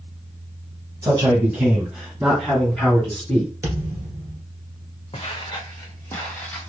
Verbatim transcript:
Such I became, not having power to speak.